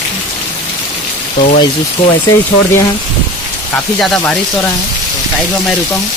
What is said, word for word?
तो वैसे इसको वैसे ही छोड़ दिया है। काफ़ी ज़्यादा बारिश हो रहा है तो साइड में मैं रुका हूँ।